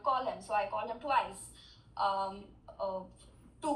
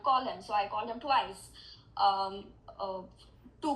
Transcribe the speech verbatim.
call him. So I called him twice um, uh, to